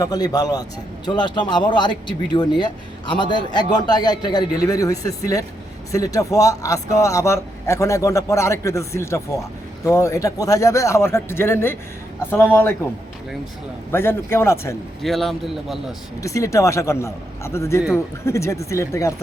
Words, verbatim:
সকলেই ভালো আছেন। চলে আসলাম আবারও আরেকটি ভিডিও নিয়ে। আমাদের এক ঘন্টা আগে একটা গাড়ি ডেলিভারি হয়েছে সিলেট সিলেটটা ফোয়া, আজকে আবার এখন এক ঘন্টা পরে আরেকটা হইতেছে সিলেটটা ফোয়া। তো এটা কোথায় যাবে আবার একটু জেনে নেই। আসসালামু আলাইকুম। ভাইজান কেমন আছেন? জি আলহামদুলিল্লাহ ভালো আছি। একটু সিলেটটা ভাষা কর না, আপনি তো যেহেতু যেহেতু সিলেট থেকে আসছেন।